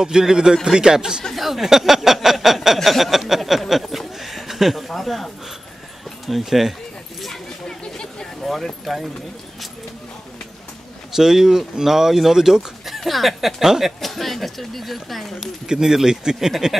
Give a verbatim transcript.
Opportunity with the three caps. Okay. What a time, eh? So you now you know the joke? Huh? I understood the joke finally. कितनी देर लगी थी?